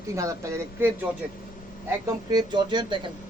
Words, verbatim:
তিন হাজার টাকা। ক্রেপ জর্জেট, একদম ক্রেপ জর্জেট দেখেন